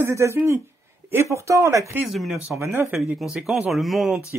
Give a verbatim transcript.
aux États-Unis. Et pourtant, la crise de mille neuf cent vingt-neuf a eu des conséquences dans le monde entier.